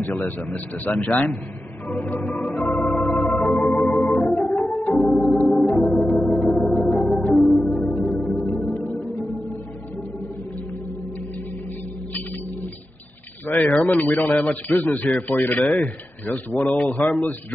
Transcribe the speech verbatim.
evangelism, Mister Sunshine. Say, Herman, we don't have much business here for you today. Just one old harmless